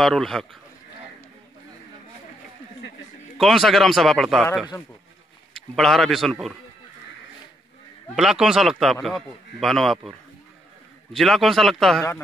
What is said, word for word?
दारुल हक। कौन सा ग्राम सभा पड़ता है आपका? बढ़ारा बिशनपुर। ब्लॉक कौन सा लगता है आपका? भानुआपुर। जिला कौन सा लगता है?